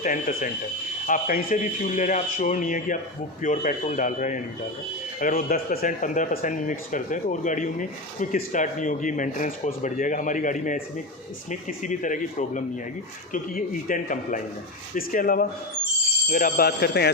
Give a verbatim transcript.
Ten percent है। आप कहीं से भी फ्यूल ले रहे हैं, आप श्योर नहीं है कि आप वो प्योर पेट्रोल डाल रहे हैं या नहीं डाल रहे हैं। अगर वो दस परसेंट पंद्रह परसेंट में मिक्स करते हैं तो और गाड़ियों में क्विक स्टार्ट नहीं होगी, मेंटेनेंस कॉस्ट बढ़ जाएगा। हमारी गाड़ी में ऐसे में इसमें किसी भी तरह की प्रॉब्लम नहीं आएगी क्योंकि ये ई टेन कंप्लाइंट है। इसके अलावा अगर आप बात करते हैं